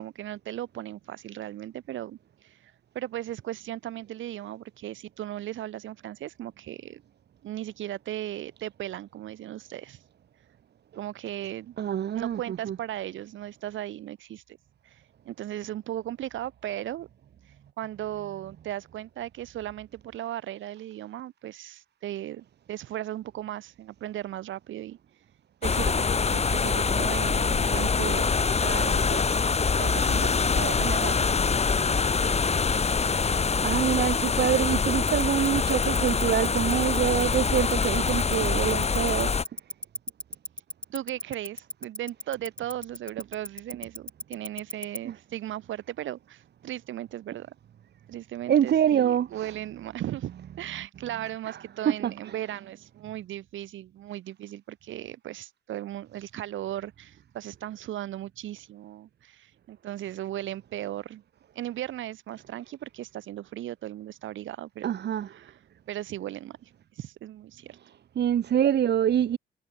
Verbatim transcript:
como que no te lo ponen fácil realmente, pero, pero pues es cuestión también del idioma, porque si tú no les hablas en francés, como que ni siquiera te, te pelan, como dicen ustedes. Como que no Ah, cuentas ujú. para ellos, no estás ahí, no existes. Entonces es un poco complicado, pero cuando te das cuenta de que solamente por la barrera del idioma, pues te, te esfuerzas un poco más en aprender más rápido y te quieres aprender nuevamente un idioma que nunca antes habías manejado. Ah, mira, qué padre. ¿Y tuviste algún choque cultural con ellos? ¿De cierto que dicen que huelen feo? ¿Tú qué crees? De, to- de todos los europeos dicen eso, tienen ese estigma fuerte, pero tristemente es verdad. ¿En Tristemente sí serio? huelen mal. Claro, más que todo en, en verano es muy difícil, muy difícil porque pues todo el, mu- el calor, pues están sudando muchísimo, entonces huelen peor. En invierno es más tranqui porque está haciendo frío, todo el mundo está abrigado, pero, Ajá. pero sí huelen mal, es, es muy cierto. ¿En serio? ¿Y,